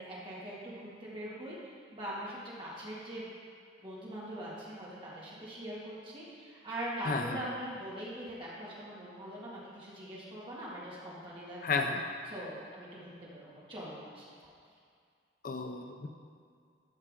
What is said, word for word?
একা একা একটু ঘুরতে বের হই বা আমার সবচেয়ে কাছের যে বন্ধু-বান্ধব আছে হয়তো তাদের সাথে শেয়ার করছি। আর হ্যাঁ, কাউকে হ্যাঁ। আমি বলেই দেই যে, "দেখো আজকে আমার মন ভালো না। আমাকে কিছু জিজ্ঞেস করবা না। আমার জাস্ট কোম্পানি লাগবে। হ্যাঁ, হ্যাঁ। সো আমি একটু ঘুরতে বেরোবো। চলো আমার সাথে।" ও